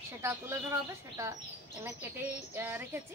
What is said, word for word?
সেটা তুলে ধরা হবে, সেটা এনে কেটেই রেখেছি।